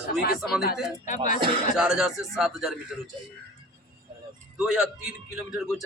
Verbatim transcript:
सुई के समान देखते हैं चार हजार से सात हजार मीटर ऊंचाई, दो या तीन किलोमीटर